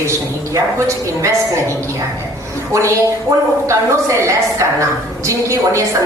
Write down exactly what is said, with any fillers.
नहीं किया, कुछ इन्वेस्ट नहीं किया है। उन्हें उन उपकरणों से लैस करना जिनकी उन्हें